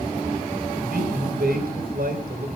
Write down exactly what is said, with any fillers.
Beat baked like